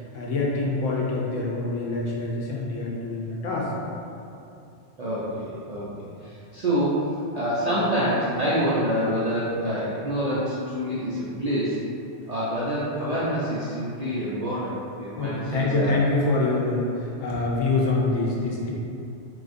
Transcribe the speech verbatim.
uh, reacting quality of their own initialization they are doing the task. Okay, okay. So uh, sometimes I wonder whether uh, ignorance truly is a bliss or whether awareness is simply a burden. You know, Uh, thank you, thank you for your uh, views on this this thing.